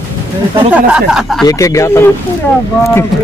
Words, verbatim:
एक एक गया था।